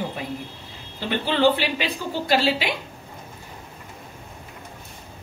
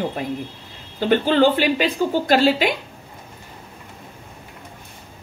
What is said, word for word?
हो पाएंगे। तो बिल्कुल लो फ्लेम पे इसको कुक कर लेते हैं।